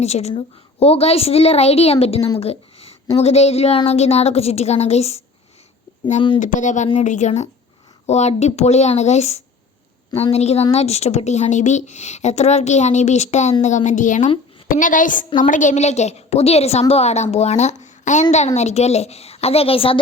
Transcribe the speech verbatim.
വെച്ചിട്ടുണ്ട്. ഓ ഗൈസ്, ഇതിൽ റൈഡ് ചെയ്യാൻ പറ്റും നമുക്ക്. നമുക്കിത് ഇതിൽ വേണമെങ്കിൽ നാടൊക്കെ ചുറ്റി കാണാം ഗൈസ്. നമ്മളിപ്പോൾ ഇതേ പറഞ്ഞുകൊണ്ടിരിക്കുകയാണ്. ഓ അടിപൊളിയാണ് ഗൈസ്. എനിക്ക് നന്നായിട്ട് ഇഷ്ടപ്പെട്ടു ഈ ഹണിബി. എത്ര പേർക്ക് ഈ ഹണിബി ഇഷ്ടമാണെന്ന് കമൻറ്റ് ചെയ്യണം. പിന്നെ ഗൈസ്, നമ്മുടെ ഗെയിമിലേക്ക് പുതിയൊരു സംഭവം ആടാൻ പോവാണ്. അതെന്താണെന്നായിരിക്കും അല്ലേ? അതെ ഗൈസ്, അത്